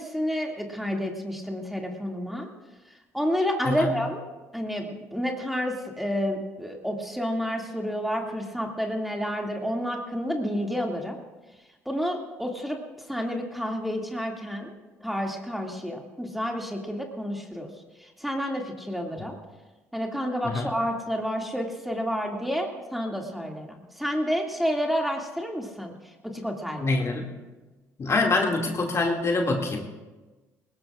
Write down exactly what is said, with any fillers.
Sesini kaydetmiştim telefonuma. Onları Hı hı. ararım. Hani, ne tarz, eee, opsiyonlar soruyorlar, fırsatları nelerdir, onun hakkında bilgi alırım. Bunu oturup seninle bir kahve içerken karşı karşıya güzel bir şekilde konuşuruz. Senden de fikir alırım. Hani, "Kanka Hı bak şu hı. artıları var, şu eksileri var." diye sana da söylerim. Sen de şeyleri araştırır mısın? Butik otelleri. Neyleri? Aynen, ben de butik otellere bakayım.